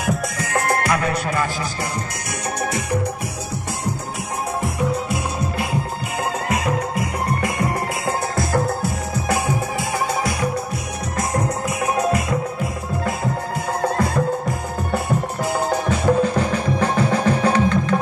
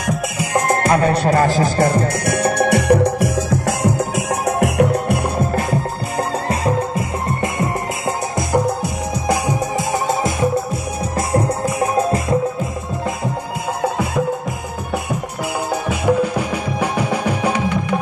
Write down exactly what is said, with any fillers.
Amazing assistant.